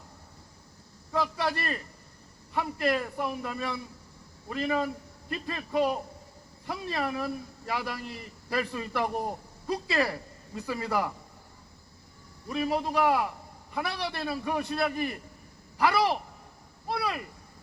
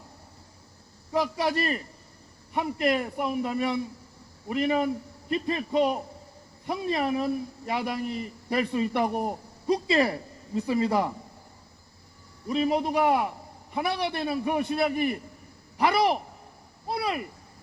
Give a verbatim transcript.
끝까지 함께 싸운다면 우리는 기필코 승리하는 야당이 될 수 있다고 굳게 믿습니다. 우리 모두가 하나가 되는 그 시작이 바로 오늘